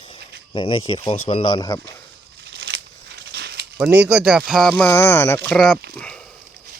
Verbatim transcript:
ในในเขตของสวนเรานะครับวันนี้ก็จะพามานะครับ